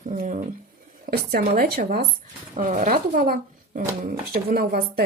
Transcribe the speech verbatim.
ось ця малеча вас радувала, щоб вона у вас